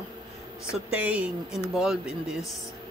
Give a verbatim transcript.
sauteing involved in this.